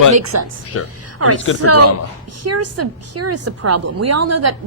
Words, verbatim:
But makes sense. Sure. All and right, it's good so for drama. Here's the here is the problem. We all know that